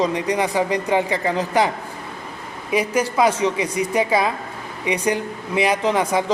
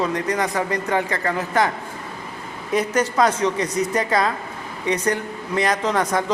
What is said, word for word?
corneta nasal ventral que acá no está. Este espacio que existe acá es el meato nasal